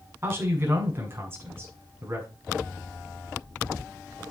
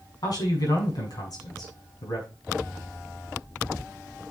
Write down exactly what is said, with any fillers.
How shall you get on with them, Constance? The Rev.